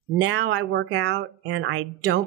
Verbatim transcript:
Now I work out and I don't